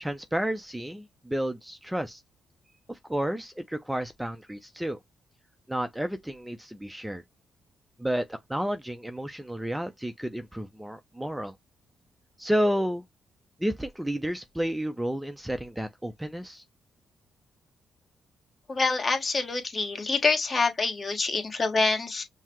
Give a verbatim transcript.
Transparency builds trust. Of course, it requires boundaries too. Not everything needs to be shared, but acknowledging emotional reality could improve more moral. So, do you think leaders play a role in setting that openness? Well, absolutely. Leaders have a huge influence.